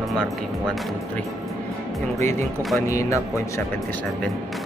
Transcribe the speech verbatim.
marking one, two, three. Yung reading ko kanina zero point seven seven.